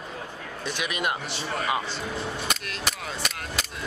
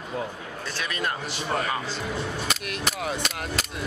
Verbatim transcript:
我结冰了，好，一二三四。